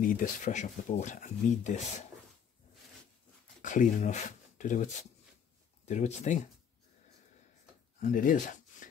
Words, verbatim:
need this fresh off the boat and need this clean enough to do its to do its thing, and it is.